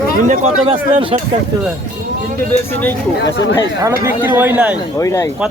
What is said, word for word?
তিনটে কত বেচলেন শেষ করতে তিনটে বেশি নেই তো বিক্রি হয় নাই হয় নাই।